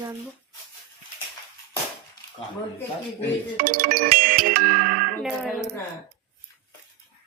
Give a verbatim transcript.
জানবো।